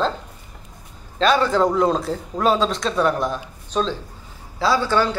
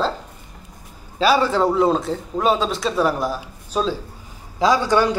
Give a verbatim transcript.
யார் இருக்கிறா உள்ள? உனக்கு உள்ள வந்தால் பிஸ்கட் தராங்களா? சொல்லு, யார் இருக்கிறான்னு